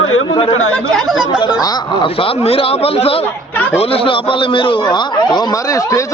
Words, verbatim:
sir మీరు ఆపాలి sir, పోలీసులు ఆపాలి మీరు మరి స్టేజ్